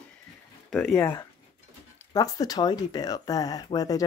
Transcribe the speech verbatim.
But yeah, that's the tidy bit up there where they don't